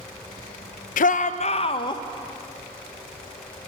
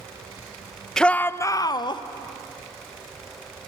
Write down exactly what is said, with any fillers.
Come on!